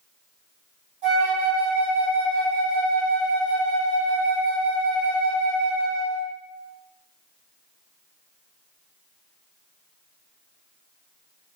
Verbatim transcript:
(no speech)